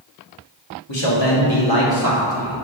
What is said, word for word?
We shall then be like fat.